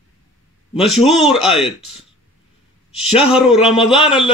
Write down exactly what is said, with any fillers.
मशहूर आयत शहर रमज़ान